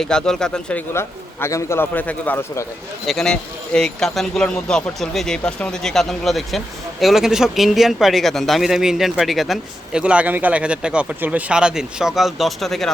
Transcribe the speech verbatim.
এই গাদোয়াল কাতান শাড়িগুলো আগামীকাল অফারে থাকবে বারোশো টাকা। এখানে এই কাতানগুলোর মধ্যে অফার চলবে, যে এই পাঁচটার মধ্যে যে কাতানগুলো দেখছেন এগুলো কিন্তু সব ইন্ডিয়ান পার্টি কাতান, দামি দামি ইন্ডিয়ান পার্টি কাতান। এগুলো আগামীকাল এক হাজার টাকা অফার চলবে সারাদিন, সকাল দশটা থেকে